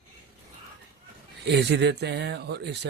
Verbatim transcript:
AC देते हैं और इस